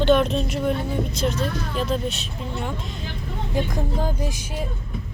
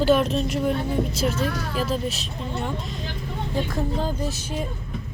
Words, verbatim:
Dördüncü bölümü bitirdik ya da beş bilmiyorum. Yakında beşi